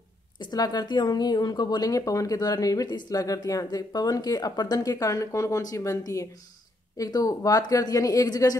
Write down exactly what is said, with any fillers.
स्थलाकृतियाँ होंगी उनको बोलेंगे पवन के द्वारा निर्मित स्थलाकृतियाँ। पवन के अपर्दन के कारण कौन कौन सी बनती है? एक तो वातकृत यानी एक जगह से